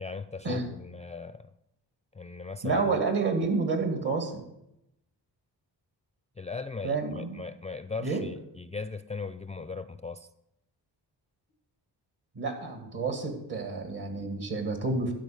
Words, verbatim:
يعني انت شايف ان ان لا، مثلا هو الاهلي هيجيب مدرب متوسط الاهلي ما ي- ما يعني. ما ما يقدرش ايه؟ يجازف تاني ويجيب مدرب متوسط؟ لا، متوسط، آه، يعني مش هيبقى توب